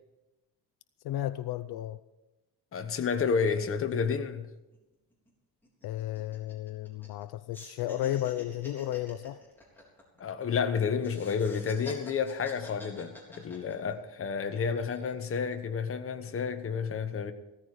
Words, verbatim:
سمعته برضه اه. آه، سمعت له ايه؟ سمعت له بتادين. آه، ما اعتقدش هي قريبة، بتدين قريبة صح؟ آه، لا بتادين مش قريبة، بتادين ديت حاجة خالدة ال- آه، اللي هي بخاف انساك بخاف انساك بخاف